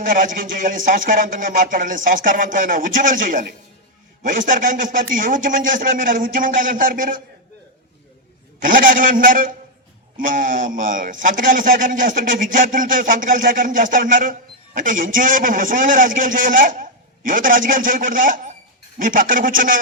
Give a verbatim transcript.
రాజకీయం చేయాలి, సంస్కారవంతంగా మాట్లాడాలి, సంస్కారవంతమైన ఉద్యమాలు చేయాలి. వైఎస్ఆర్ కాంగ్రెస్ పార్టీ ఏ ఉద్యమం చేసినా మీరు అది ఉద్యమం కాదంటారు, మీరు పిల్లగాగలు అంటున్నారు. మా సంతకాల సేకరణ చేస్తుంటే విద్యార్థులతో సంతకాల సేకరణ చేస్తారంటున్నారు. అంటే ఎంచేపు ముసలిలో రాజకీయాలు చేయాలా, యువత రాజకీయాలు చేయకూడదా? మీ పక్కన కూర్చున్న